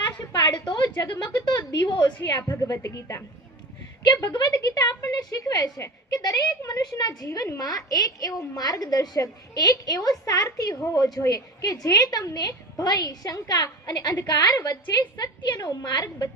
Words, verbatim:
પ્રકાશ પાડતો જગમગતો દીવો છે આ ભગવદ્ ગીતા કે ભગવદ્ ગીતા આપણને શીખવે છે કે દરેક મનુષ્યના જીવનમાં એક એવો માર્ગદર્શક, એક એવો સારથી હોવો જોઈએ કે જે તમને ભય, શંકા અને અંધકાર વચ્ચે સત્યનો માર્ગ